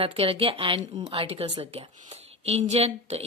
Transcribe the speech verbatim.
साथ क्या लग गया, एंड आर्टिकल्स लग गया। इंजन तो